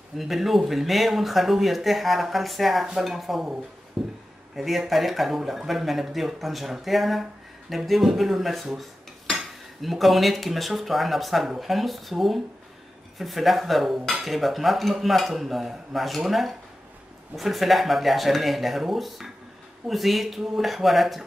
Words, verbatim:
نبلوه بالماء ونخلوه يرتاح على الاقل ساعه قبل ما نفوروه. هذه هي الطريقه الاولى. قبل ما نبداو الطنجره نتاعنا نبداو نبلو الملسوس. المكونات كما شفتوا عندنا بصل وحمص، ثوم، فلفل اخضر وكعيبه طماطم، طماطم معجونه، وفلفل احمر اللي عجناه لهروس، وزيت والحوارات